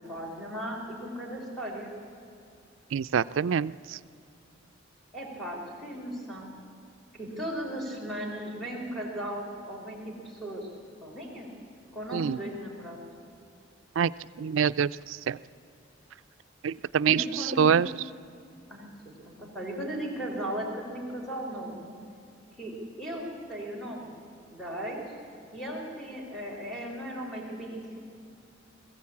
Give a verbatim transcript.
Fátima e com cada história. Exatamente. É pá, tu tens noção que todas as semanas vem um casal ou vem tipo pessoas sozinhas, com novos hum. dois namorados. Ai, meu Deus do céu. Também as pessoas... E quando eu digo casal, é porque tem um casal novo. Que ele tem o nome da ex e ela tem... É, não é nome, é tipo início.